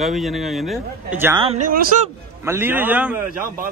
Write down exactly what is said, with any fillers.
भी जाने का कहते जाम नहीं बोलो सब मल्ली ने जाम जाम